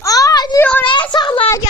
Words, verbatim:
Aa, niye oraya saklanacağım?